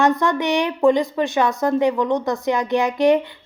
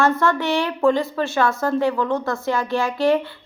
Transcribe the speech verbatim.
ਮਾਨਸਾ ਦੇ ਪੁਲਿਸ ਪ੍ਰਸ਼ਾਸਨ ਦੇ ਵੱਲੋਂ ਦੱਸਿਆ ਗਿਆ ਕਿ